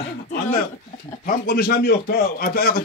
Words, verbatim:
Anne tam konuşamıyor da.